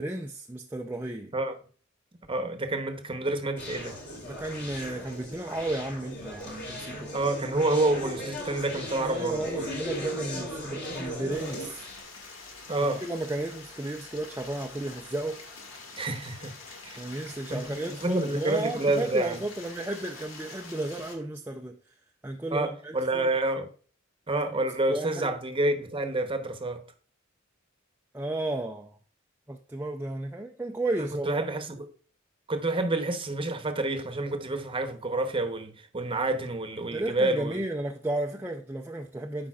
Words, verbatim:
برنس مستر ابراهيم. اه. اه ده كان كان مدرس مادة ايه ده؟ ده كان كان بيدينا عربي يا عم، انت انت نسيته. اه كان هو هو والاستاذ التاني ده كان بتاع عربي اه برضه. انا بقول لك ده كان كان برنس. اه. لما كان يمسك يمسك الواد شعبان على طول يهزقه، كان يمسك شعبان كان يمسك فاكر الذكريات دي اه كلها فاكر ازاي يا عم. عفوت كان بيحب كان بيحب الهزار قوي المستر ده. كان كل ما اه ولا يدخل اه ولا يمسك الاستاذ واحد. عبد الجيد بتاع ال- بتاع الدراسات. اه كنت برضه يعني كان كان انا كويس كنت بحب والله. حصه كنت بحب الحصه اللي بشرح فيها تاريخ عشان ما كنتش بفهم حاجه في الجغرافيا وال... والمعادن وال... التاريخ كان والجبال وال... جميل، انا كنت على فكره كنت لو فاكر كنت بحب